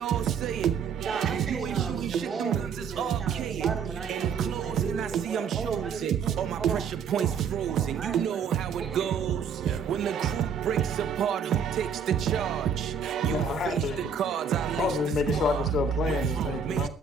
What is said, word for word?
all saying, you ain't shooting shit, them guns is arcade. And closing, I see I'm chosen. All my pressure points frozen. You know how it goes. When the crew breaks apart, who takes the charge? You face the cards, I lace the squad.